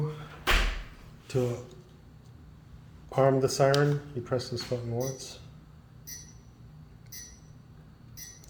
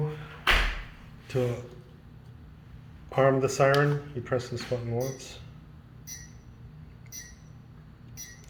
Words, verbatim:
To arm the siren, you press this button once.